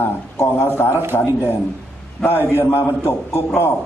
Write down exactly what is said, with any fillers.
กองอาสารักษาดินแดนได้เวียนมาบรรจบครบรอบ